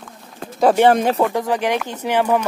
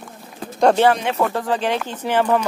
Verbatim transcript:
तो अभी हमने फोटोज वगैरह खींच लिए, अब हम